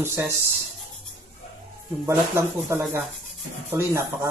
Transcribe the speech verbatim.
Yung balat lang po talaga. Tuloy napaka